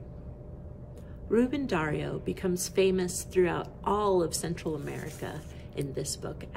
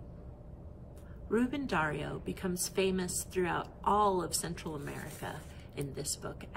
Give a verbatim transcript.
Rubén Darío becomes famous throughout all of Central America in this book